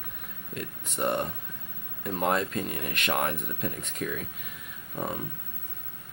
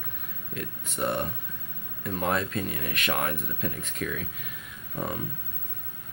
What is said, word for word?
It's, uh, in my opinion, it shines at appendix carry. Um,